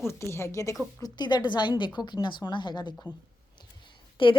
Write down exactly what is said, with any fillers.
ਕੁੜਤੀ ਹੈਗੀ ਹੈ। ਦੇਖੋ ਕੁੜਤੀ ਦਾ ਡਿਜ਼ਾਈਨ ਦੇਖੋ ਕਿੰਨਾ ਸੋਹਣਾ ਹੈਗਾ, ਦੇਖੋ। ਤੇ ਇਹਦੇ